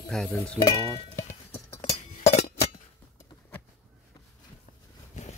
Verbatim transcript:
parents-in-law.